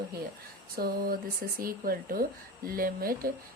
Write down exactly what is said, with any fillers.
here. So this is equal to limit